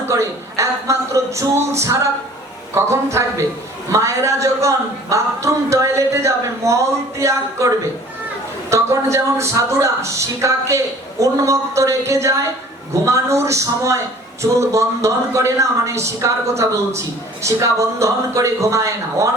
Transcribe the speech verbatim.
করে একমাত্র চুল ছাড়া কখন থাকবে? মায়েরা যখন বাথরুম টয়লেটে যাবে, মল ত্যাগ করবে, তখন যেমন সাধুরা শিকাকে উন্মুক্ত রেখে যায়, ঘুমানোর সময় চুল বন্ধন করে না, মানে শিকার কথা বলছি, শিকা বন্ধন করে ঘুমায় না।